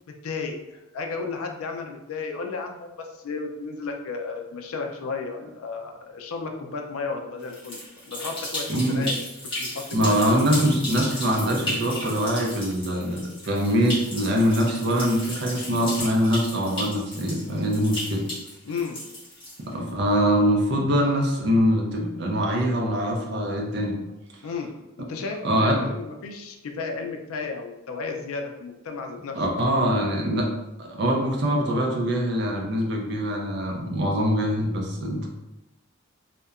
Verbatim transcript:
متضايق، اجي اقول لحد يا عم انا متضايق يقول لي يا عم بس ننزل لك اتمشى لك شويه ولا اشرب لك كوبايه ميه وتبقى زي الفل، ده خطك كويس. ما هو الناس الناس ما عندهاش ادراك ولا وعي باهميه العلم النفسي، ولا ان في حاجه اسمها اصلا علم نفس او امراض نفسيه، فهي دي مشكله. امم فالمفروض بقى الناس تبقى نوعيها ونعرفها ايه الدنيا. امم انت شايف اه مفيش كفايه علم كفايه او توعيه زياده في المجتمع ذات نفسه؟ اه يعني لا، هو المجتمع بطبيعته جاهل يعني بنسبه كبيره، يعني معظمه جاهل، بس